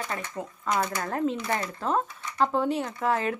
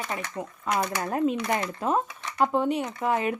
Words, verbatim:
கிடைக்கும். அதனால் மீன் தான் எடுத்தோம். அப்போ வந்து எங்கள் அக்கா எடுத்து